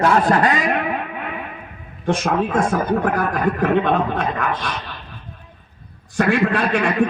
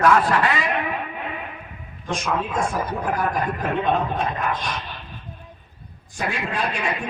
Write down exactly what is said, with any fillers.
दास है तो स्वामी का संपूर्ण प्रकार का हित करने वाला होता है दास। सभी प्रकार के नैतिक